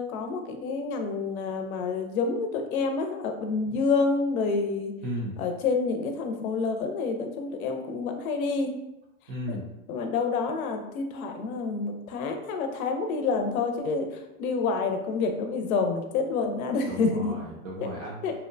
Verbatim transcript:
Có một cái cái ngành, à, mà giống như tụi em á, ở Bình Dương rồi Ừm. ở trên những cái thành phố lớn thì nói chung tụi em cũng vẫn hay đi. Ừm. Nhưng mà đâu đó là thi thoảng là một tháng, hai ba tháng mới đi lần thôi chứ đi hoài là công việc nó bị dồn là chết luôn á. Đúng rồi, đúng rồi, anh